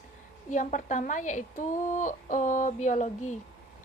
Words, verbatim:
Yang pertama yaitu uh, biologi.